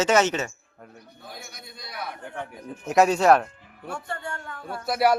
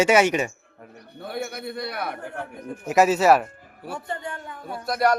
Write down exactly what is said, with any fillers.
येते का इकडे एका दिवसाच्या आड रोजचा द्याल